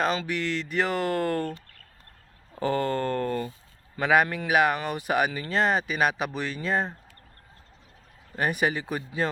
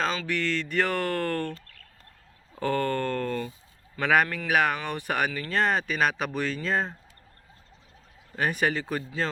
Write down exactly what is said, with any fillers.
ang video. Oh, maraming langaw sa ano niya, tinataboy niya. Ay, sa likod niya.